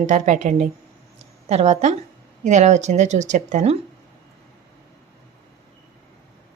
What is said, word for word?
అంటారు పెట్టండి. తర్వాత ఇది ఎలా వచ్చిందో చూసి చెప్తాను.